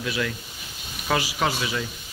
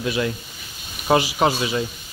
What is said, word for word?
Wyżej. Kosz, kosz wyżej.